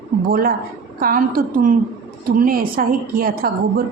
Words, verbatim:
बोला, काम तो तुम तुमने ऐसा ही किया था, गोबर